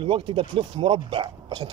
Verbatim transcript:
الوقت تقدر تلف مربع عشان